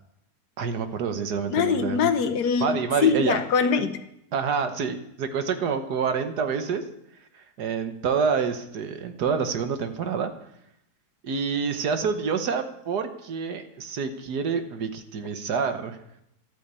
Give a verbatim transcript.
Ay, no me acuerdo sinceramente el Maddie, nombre de... Maddie, Maddie, el... Maddie, Sí, ya, ella. con Nate. Ajá, sí, secuestra como cuarenta veces en toda, este, en toda la segunda temporada. Y se hace odiosa porque se quiere victimizar.